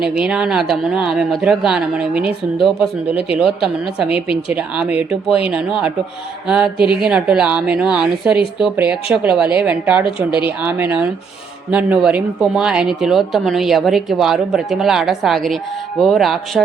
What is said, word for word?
వీణానాదమును ఆమె మధురగానమును విని సుందోపసుందులు తిలోత్తమును సమీపించిరి. ఆమె ఎటుపోయినను అటు తిరిగినట్టులు ఆమెను అనుసరిస్తూ ప్రేక్షకుల వలె వెంటాడుచుండిరి. ఆమెను నన్ను వరింపుమా అని తిలోత్తమును ఎవరికి వారు బ్రతిమలాడసాగిరి. ఓ రాక్ష